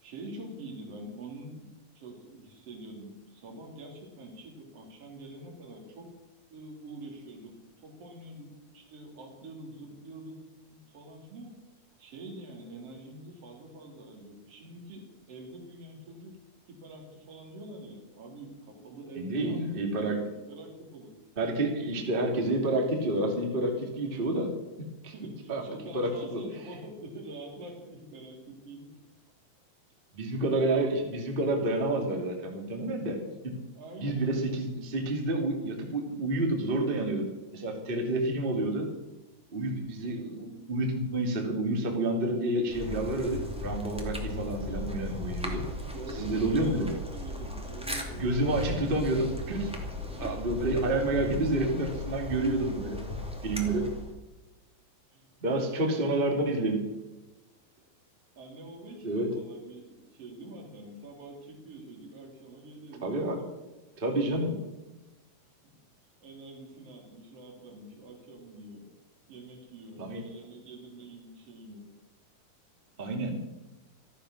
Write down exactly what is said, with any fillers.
Şey çok iyiydi, ben onu çok hissediyordum. Sabah gerçekten çıkıp akşam gelene kadar çok e, uğraşıyorduk. Top oynuyorduk, işte atlıyorduk, zıplıyorduk falan filan. Şeydi yani, enerjimizi fazla fazla harcıyorduk. Şimdiki evde büyüyen çocuk hiperaktif falan diyorlar ya. Abi kapalı E evde ne değil, yapsın? hiperaktif. Hiperaktif olur. Herke, işte herkese hiperaktif diyorlar. Aslında hiperaktif değil çoğu da. Çok Hiperaktif hassas ol. olup rahatlar, hiperaktif değil. Bizim kadar ya, bizim kadar dayanamazlar zaten muhtemelen de. Aynen. Biz bile sekiz sekizde uy- yatıp uy- uyuyorduk. Zor dayanıyorduk. Mesela T R T'de film oluyordu. Uyu, bizi uyutmayın sakın. Uyursak uyandırın diye şey yalvarırdı. Rambo, Rocky falan filan oyna- oynuyordu. Sizde de oluyor muydu? Gözümü açıp tutamıyordum. Küt. Abi böyle hayal meyal gibi herifler arasından görüyordum böyle filmleri. Daha çok sonralardan izledim. Anne baba için de Evet. o da bir şey değil mi Hasan? Sabah çıkıyor çocuk, akşama geliyor. Tabii ha. Tabii canım. Enerjisini atmış, rahatlamış, akşam yiyor, yemek yiyor, Tabii. yemek yedirme gibi bir şey yok. Aynen.